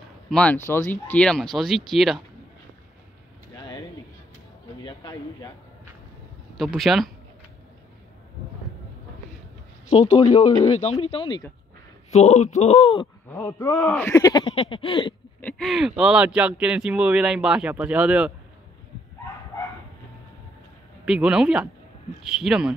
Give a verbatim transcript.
Mano, só ziqueira, mano. Só ziqueira. Já era, Henrique. O jogo já caiu, já. Tô puxando. Soltou ali. Dá um gritão, Nica. Soltou. Soltou. Olha lá o Thiago querendo se envolver lá embaixo, rapaziada. Pegou não, viado? Mentira, mano.